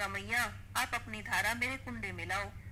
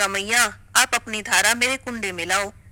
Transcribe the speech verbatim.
मैया, आप अपनी धारा मेरे कुंडे में लाओ।